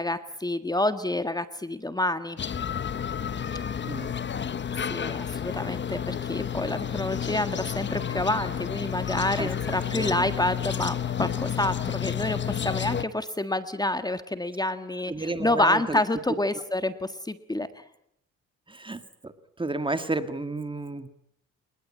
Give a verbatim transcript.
Ragazzi di oggi e i ragazzi di domani. Sì, assolutamente, perché poi la tecnologia andrà sempre più avanti, quindi magari non sarà più l'iPad, ma qualcos'altro che noi non possiamo neanche forse immaginare, perché negli anni Vedremo veramente novanta tutto questo era impossibile. P potremmo essere, mhmm